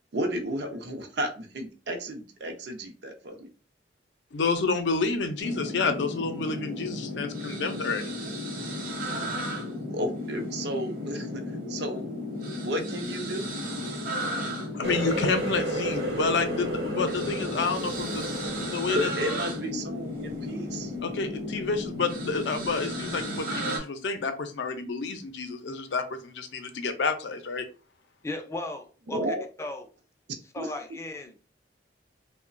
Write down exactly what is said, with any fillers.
What did what, what exegete that for me? Those who don't believe in Jesus, yeah, those who don't believe in Jesus stands condemned already. Oh, so so what can you do? I mean, you can plant seeds, but like, the, but the thing is, I don't know from the, the way that it must be someone in peace. Okay, T Vicious, but uh, but it seems like what T Vicious was saying, that person already believes in Jesus. It's just that person just needed to get baptized, right? Yeah. Well, okay. So, so like in